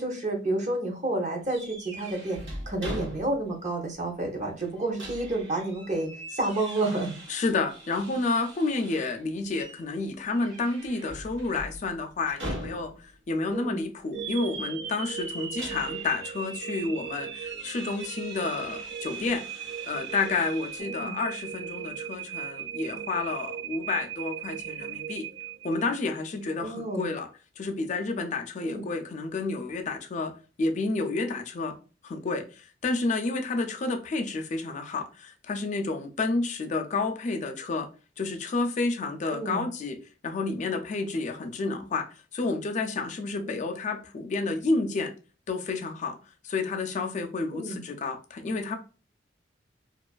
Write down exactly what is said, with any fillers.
就是比如说你后来再去其他的店，可能也没有那么高的消费，对吧？只不过是第一顿把你们给吓懵了。是的，然后呢，后面也理解，可能以他们当地的收入来算的话，也没有也没有那么离谱，因为我们当时从机场打车去我们市中心的酒店，呃，大概我记得嗯。二十分钟的车程，也花了五百多块钱人民币。我们当时也还是觉得很贵哦。了，就是比在日本打车也嗯。贵，可能跟纽约打车也比纽约打车很贵。但是呢，因为它的车的配置非常的好，它是那种奔驰的高配的车，就是车非常的高嗯。级，然后里面的配置也很智能化，所以我们就在想，是不是北欧它普遍的硬件都非常好，所以它的消费会如此嗯。之高，它因为它